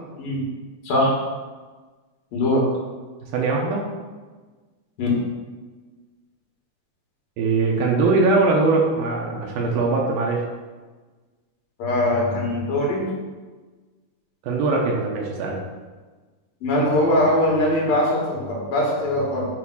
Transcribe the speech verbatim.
مم. صح. دورك. ثانية واحدة. مم. إيه كان دوري ده ولا دورك؟ ما- عشان اتلخبطت معلش. آه كان دوري. كان دورك انت، ماشي اسألني. من هو أول نبي بعث بعث إلى الأرض؟